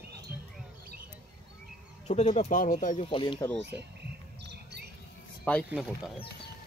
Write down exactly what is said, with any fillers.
छोटा छोटा फ्लावर होता है जो पॉलिएंथेरोस है, स्पाइक में होता है।